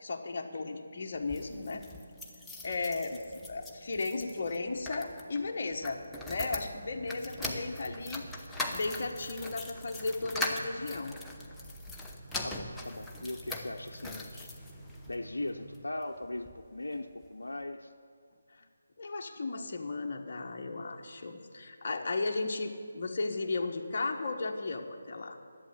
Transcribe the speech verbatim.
que só tem a Torre de Pisa mesmo, né? É, Firenze, Florença e Veneza, né? Acho que Veneza também está ali bem pertinho, dá para fazer toda essa região. Dez dias no total, talvez um pouco menos, um pouco mais? Eu acho que uma semana dá, eu acho. Aí a gente, vocês iriam de carro ou de avião até lá?